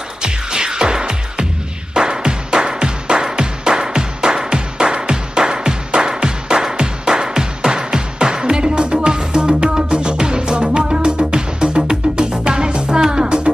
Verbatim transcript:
Neka tu sam prođeš ulicom mojom i staneš sam.